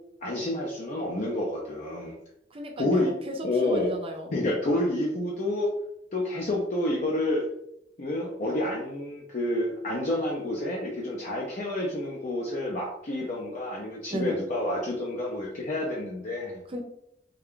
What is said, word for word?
안심할 수는 없는 거거든. 돌 이 그니깐요. 계속 키워야 어 되잖아요. 그러니까 돌 이후도 또 계속 또 이거를 응 어디 안 그 안전한 곳에 이렇게 좀 잘 케어해 주는 곳을 맡기든가 아니면 집에 네네. 누가 와 주든가 뭐 이렇게 해야 됐는데